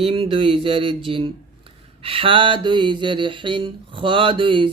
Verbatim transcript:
মিম দুই জের জিন, হা দুই জের হিন, খ দুই